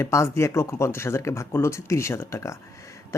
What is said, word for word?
পাঁচ দিয়ে এক লক্ষ পঞ্চাশ হাজারকে ভাগ করলে হচ্ছে তিরিশ হাজার টাকা।